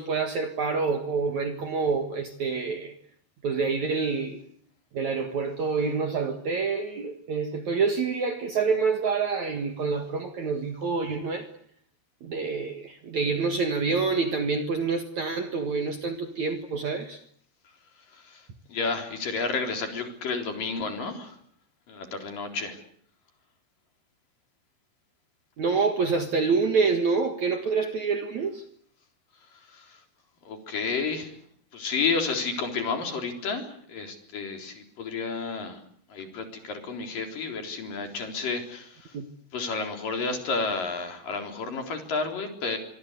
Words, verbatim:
puede hacer paro o, o ver cómo, este, pues de ahí del, del aeropuerto irnos al hotel, este, pero yo sí diría que sale más vara en, con la promo que nos dijo Junuel, de, de irnos en avión, y también pues no es tanto, güey, no es tanto tiempo, ¿sabes? Ya, y sería regresar yo creo el domingo, ¿no? En la tarde-noche. No, pues hasta el lunes, ¿no? ¿Qué, no podrías pedir el lunes? Ok, pues sí, o sea, si confirmamos ahorita, este, sí podría ahí platicar con mi jefe y ver si me da chance, pues a lo mejor de hasta, a lo mejor no faltar, güey, pe-